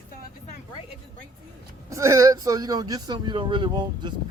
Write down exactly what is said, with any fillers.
So if it's not bright, it just brings to you. So you're going to get something you don't really want just